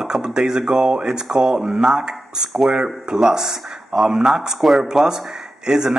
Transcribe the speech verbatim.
a couple days ago. It's called Nock Square Plus. Um, Nock Square Plus is an